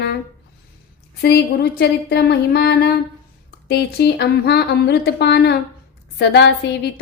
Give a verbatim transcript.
श्री गुरुचरित्र महिमान तेची आम्हा अमृतपान सदा सेवितो